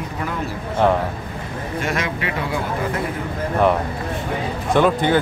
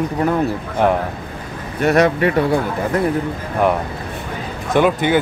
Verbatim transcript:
बनाओगे हाँ, जैसे अपडेट होगा बता देंगे जरूर हाँ। चलो ठीक है।